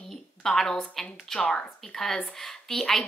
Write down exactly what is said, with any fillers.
the bottles and jars, because the idea